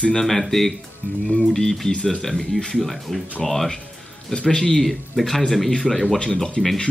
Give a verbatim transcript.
cinematic, moody pieces that make you feel like, oh gosh. Especially the kinds that make you feel like you're watching a documentary.